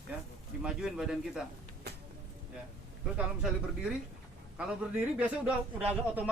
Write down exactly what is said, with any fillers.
ya, dimajuin badan kita. Ya. Terus kalau misalnya berdiri, kalau berdiri biasanya udah udah agak otomatis.